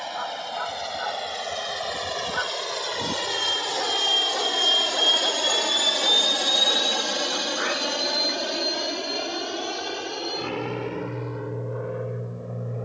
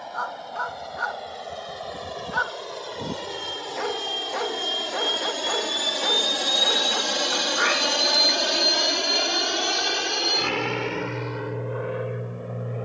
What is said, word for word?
(no speech)